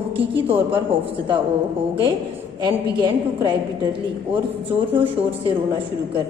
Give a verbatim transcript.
हकीकी तौर पर खौफजदा हो गए and began to cry bitterly, और जोर जोर शोर से रोना शुरू कर